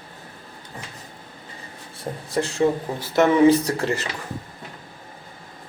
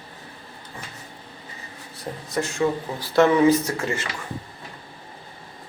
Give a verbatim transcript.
Все, це що, ставимо місце кришку.